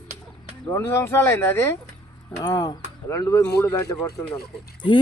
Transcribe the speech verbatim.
రెండు సంవత్సరాలు అయింది అది, రెండు పోయి మూడు దాంట్లో పడుతుంది అనుకో.